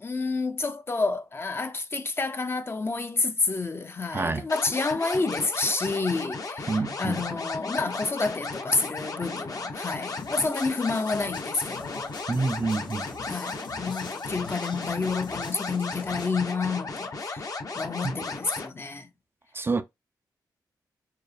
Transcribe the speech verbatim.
うーん、ちょっと、あ飽きてきたかなと思いつつ、はい。で、はい。まあ、治安はいいですし、うん、あうん。の、まあ、子育てとかする分には、はい。まあ、そんなに不満はないんですけど、うんうんうん。はい。まあ、休暇でまたヨーロッパに遊びに行けたらいいなぁなんて、まあ思ってるんですけどね。そう